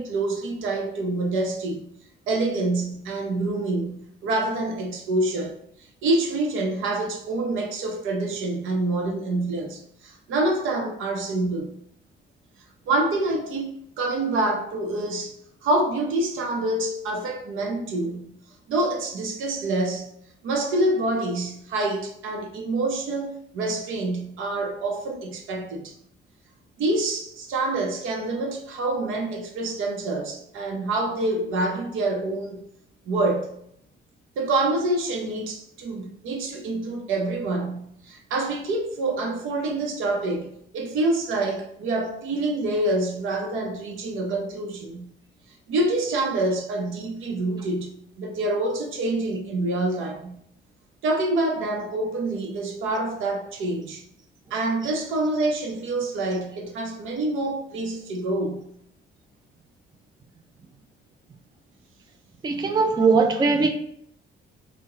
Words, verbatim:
closely tied to modesty, elegance, and grooming rather than exposure. Each region has its own mix of tradition and modern influence. None of them are simple. One thing I keep coming back to is how beauty standards affect men too. Though it's discussed less, muscular bodies, height, and emotional restraint are often expected. These standards can limit how men express themselves and how they value their own worth. The conversation needs to needs to include everyone. As we keep fo- unfolding this topic, it feels like we are peeling layers rather than reaching a conclusion. Beauty standards are deeply rooted, but they are also changing in real time. Talking about them openly is part of that change. And this conversation feels like it has many more places to go. Speaking of what were we